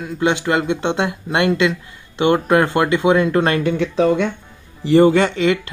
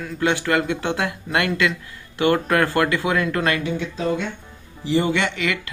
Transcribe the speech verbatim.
plus twelve कितना होता है नाइन टेन, तो फोर्टी फोर इंटू नाइनटीन कितना हो गया, ये हो गया एट